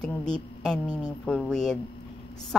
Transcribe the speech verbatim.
deep and meaningful with